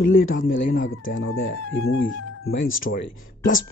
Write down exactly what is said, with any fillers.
Relate ಆದಮೇಲೆ ಏನಾಗುತ್ತೆ ಅನ್ನೋದೇ ಈ ಮೂವಿ ಮೈನ್ ಸ್ಟೋರಿ. ಪ್ಲಸ್